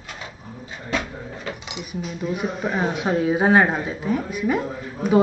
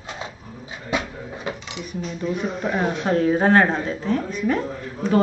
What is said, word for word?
इसमें दो से सॉरी रनर डाल देते हैं, इसमें दो